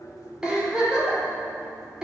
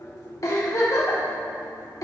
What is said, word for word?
(no speech)